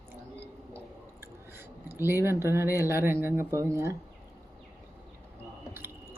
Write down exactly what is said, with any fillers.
லீவுன்றனாலே எல்லோரும் எங்கெங்கே போவீங்க?